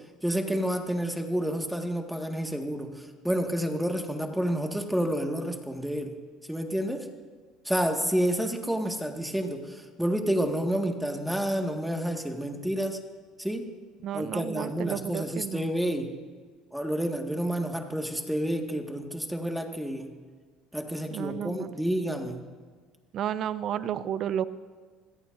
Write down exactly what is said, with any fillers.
Yo sé que él no va a tener seguro, eso está si no pagan ese seguro. Bueno, que el seguro responda por nosotros, pero lo de él lo responde él. ¿Sí me entiendes? O sea, si es así como me estás diciendo, vuelvo y te digo, no me omitas nada, no me vas a decir mentiras, ¿sí? No, Porque no, hablamos te lo las juro cosas, si que usted no. ve, oh, Lorena, yo no me voy a enojar, pero si usted ve que de pronto usted fue la que, la que se No, no, equivocó, amor. dígame. No, no, amor, lo juro, lo